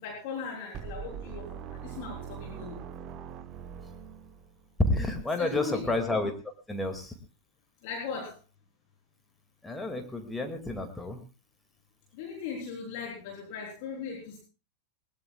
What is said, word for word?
If I call her and I tell her, what do you want? This man will tell me no. Why not just No. surprise her with something else? Like what? I don't know, it could be anything at all. The only thing she would like by surprise, probably a kiss.